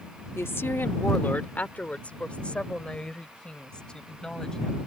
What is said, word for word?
The Assyrian warlord afterwards forced several Nairi kings to acknowledge him.